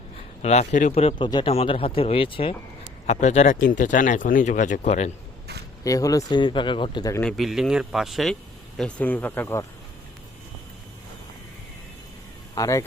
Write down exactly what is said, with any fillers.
লাখের উপরে প্রজেক্ট আমাদের হাতে রয়েছে। আপনারা যারা কিনতে চান এখনই যোগাযোগ করেন। এ হলো সেমি পাকা ঘরটি, দেখেন এই বিল্ডিংয়ের পাশেই এই সেমি পাকা ঘর। আর